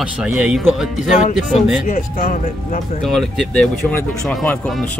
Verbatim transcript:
I say, yeah, you've got a, is there Garlic a dip sauce, on there? Yeah, it's garlic, lovely. Garlic dip there, which one it looks like I've got on the side.